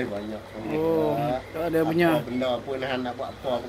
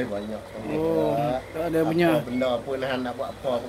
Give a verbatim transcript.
Banyak. Oh, tak ada punya. Benda pun lah nak buat apa.